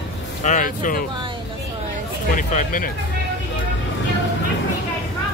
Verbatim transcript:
All right, so twenty-five minutes.